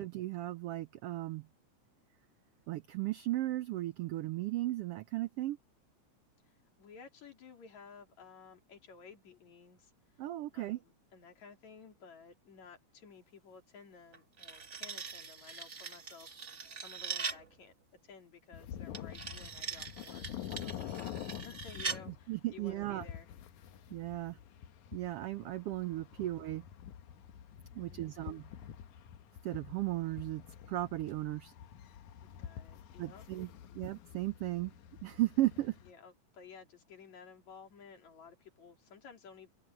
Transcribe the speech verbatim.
Do you have like um, like commissioners where you can go to meetings and that kind of thing? We actually do. We have um, H O A meetings. Oh, okay. Um, and that kind of thing, but not too many people attend them or can attend them. I know for myself, some of the ones I can't attend because they're right when I get off work. you know, you wouldn't yeah. be there. Yeah, yeah. I I belong to a P O A, which is um instead of homeowners, it's property owners. But yep. Same, yep, same thing. yeah, but yeah, just getting that involvement. A lot of people sometimes don't even